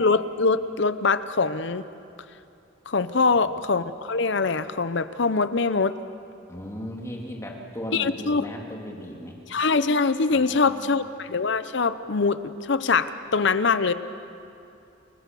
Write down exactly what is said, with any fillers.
รถรถรถบัสของของพ่อของเขาเรียกอะไรอะของแบบพ่อมดแม่มดอ๋อที่ที่แบบตัวที่ยังชอบบีบๆไหมครับตัวบีบๆไหมใช่ใช่ที่จริงชอบชอบหมายถึงว่าชอบมูดชอบฉากตรงนั้นมากเลย